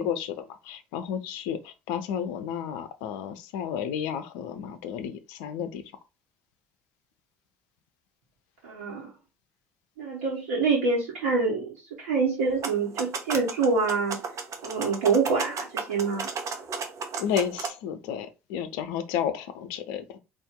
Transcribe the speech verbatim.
过去的嘛，然后去巴塞罗那、呃塞维利亚和马德里三个地方。啊，那就是那边是看是看一些什么就建筑啊，嗯，博物馆啊这些吗？类似，对，有然后教堂之类的。